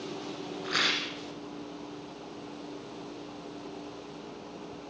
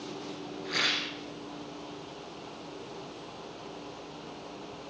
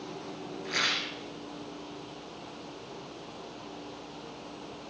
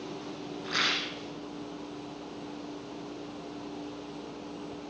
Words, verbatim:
(no speech)